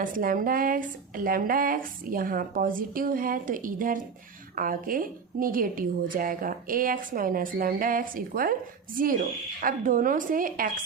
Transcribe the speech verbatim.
Plus lambda x, lambda x यहाँ positive है तो इधर आके निगेटिव हो जाएगा। ए x minus lambda x equal zero. अब दोनों से एक्स